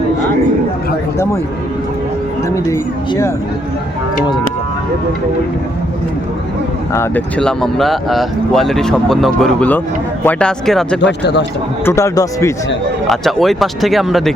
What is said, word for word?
Damay. Dami দেই ইয়া তোমার জন্য দেখছিলাম আমরা কোয়ালিটি সম্পন্ন গরুগুলো। কয়টা আজকে রাজ্যে? দশটা দশটা টোটাল দশ পিস। আচ্ছা ওই পাশ থেকে আমরা দেখি।